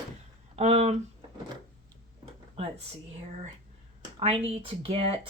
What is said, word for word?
Um, let's see here. I need to get